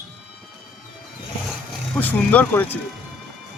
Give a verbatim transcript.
খুব সুন্দর করেছে।